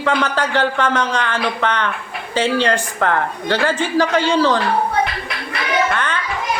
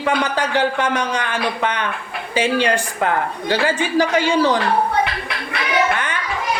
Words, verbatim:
pa matagal pa, mga ano pa, ten years pa. Gagraduate na kayo nun. Ha?